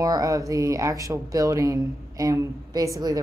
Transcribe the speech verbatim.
more of the actual building and basically the